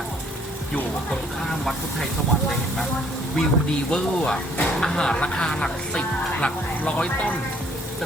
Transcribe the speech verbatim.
อยู่ตรงข้ามวัดพุทธไทยสวรรค์เลยเห็นไหมวิวดีเวอร์อ่ะอาหารราคาหลักสิบหลักร้อยต้นจะ